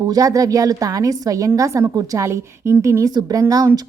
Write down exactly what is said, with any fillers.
పూజా ద్రవ్యాలు తానే స్వయంగా సమకూర్చాలి. ఇంటిని శుభ్రంగా ఉంచుకో